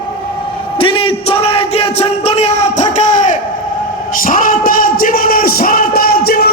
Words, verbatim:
তিনি চলে গিয়েছেন দুনিয়া থেকে। সারাটা জীবনের সারাটা জীবন